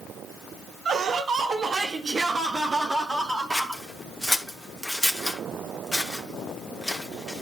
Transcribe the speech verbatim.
Oh my god!